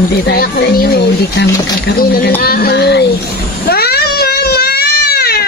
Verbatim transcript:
Hindi tayo sa inyo, hindi kami kakapagdalang bahay.